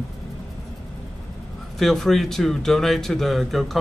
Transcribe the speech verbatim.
Feel free to donate to the GoCon